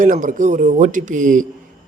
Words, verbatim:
mobile நம்பருக்கு ஒரு OTP